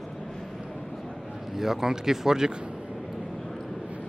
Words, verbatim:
Як вам такий фордик?